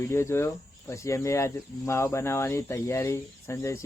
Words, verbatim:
video જોયો પછી અમે આજ માવા બનાવવાની તૈયારી સંજય